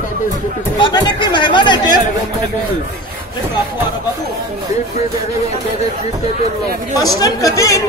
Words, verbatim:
Pabalik ni Mahemad eh, Jeff. First time katin.